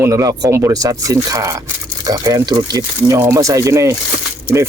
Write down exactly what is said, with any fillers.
เรื่องราวของบริษัทสินค้ากับแผนธุรกิจย่อมาใส่อยู่ในใน